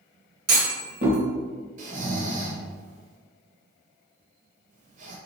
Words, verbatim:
(no speech)